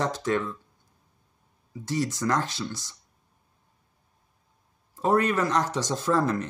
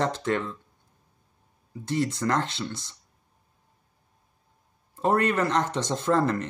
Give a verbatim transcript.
deceptive deeds and actions, or even act as a frenemy